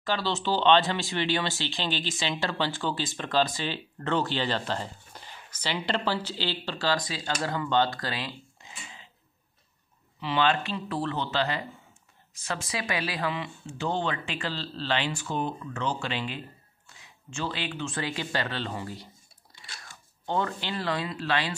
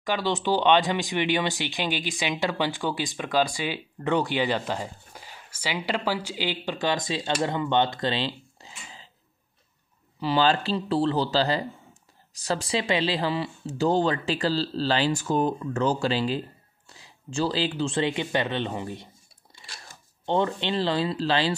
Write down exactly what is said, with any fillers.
नमस्कार दोस्तों, आज हम इस वीडियो में सीखेंगे कि सेंटर पंच को किस प्रकार से ड्रॉ किया जाता है। सेंटर पंच एक प्रकार से अगर हम बात करें मार्किंग टूल होता है। सबसे पहले हम दो वर्टिकल लाइंस को ड्रॉ करेंगे जो एक दूसरे के पैरेलल होंगी और इन लाइन लाइंस